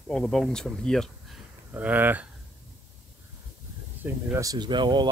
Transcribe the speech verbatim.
all the buildings from here. Uh, take me this as well. All